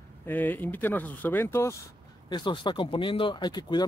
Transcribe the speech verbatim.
Eh, invítenos a sus eventos. Esto se está componiendo, hay que cuidar